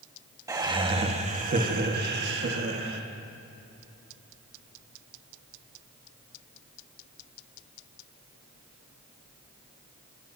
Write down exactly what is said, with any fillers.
(no speech)